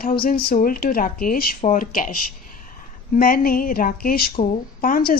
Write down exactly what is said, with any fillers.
Thousand sold to Rakesh for cash. मैंने राकेश को पाँच